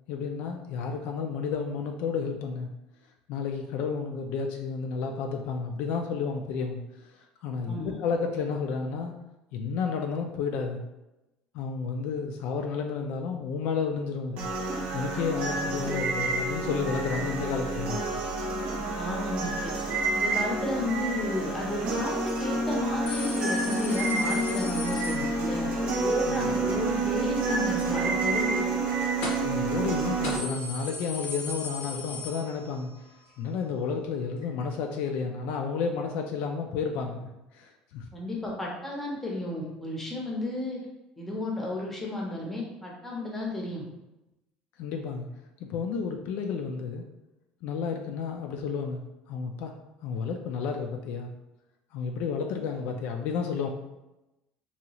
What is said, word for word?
எப்படின்னா, யாருக்கா இருந்தாலும் மனிதாபிமானத்தோட ஹெல்ப் பண்ணு. நாளைக்கு கடவுள் உனக்கு எப்படியாச்சும் வந்து நல்லா பார்த்துப்பாங்க. அப்படி தான் சொல்லுவாங்க பெரியவங்க. ஆனா இந்த ஆமா. காலகட்டத்தில என்ன சொல்றாங்கன்னா, என்ன நடந்தாலும் போயிடாத. அவங்க வந்து சாவர நிலைமையில இருந்தாலும் உன் மேல விடிஞ்சிரும் அது. உனக்கே வந்து அப்படின்னு சொல்லி வளர்க்குறாங்க இந்த காலத்துல. ஆமாங்க. இந்த காலத்துல வந்து அது காலத்துக்கு ஏத்த மாதிரி வந்து எல்லாரும் மாறிக்கிறாங்கன்னு சொல்லணும் இல்லையா? ஓடுறாங்க, ஓடிட்டே இருக்காங்க காலத்தோடு. ஓடிதான் இருக்கிறாங்க. நாளைக்கே அவங்களுக்கு எதனா ஒரு ஆனா கூட அப்பதான் நினைப்பாங்க. என்னடா இந்த உலகத்துல எதுவுமே மனசாட்சியே இல்லையா? ஆனா அவங்களே மனசாட்சி இல்லாம தான் போயிருப்பாங்க. கண்டிப்பா. பட்டா தான் தெரியும். ஒரு விஷயம் வந்து எதுவும் ஒரு விஷயமா இருந்தாலுமே பட்டா மட்டும் தான் தெரியும். கண்டிப்பாங்க. இப்போ வந்து ஒரு பிள்ளைகள் வந்து நல்லா இருக்குன்னா அப்படி சொல்லுவாங்க. அவங்க அப்பா அவங்க வளர்ப்பு நல்லா இருக்கு பார்த்தியா? அவங்க எப்படி வளர்த்துருக்காங்க பார்த்தியா? அப்படி தான் சொல்லுவாங்க.